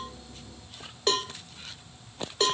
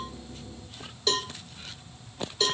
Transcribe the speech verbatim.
(no speech)